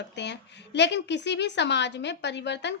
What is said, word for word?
सकते हैं। लेकिन किसी भी समाज में परिवर्तन